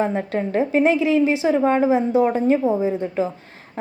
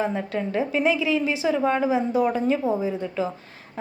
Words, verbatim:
വന്നിട്ടുണ്ട്. പിന്നെ green peas ഒരുപാട് വെന്തുടഞ്ഞു പോകരുത് കേട്ടോ.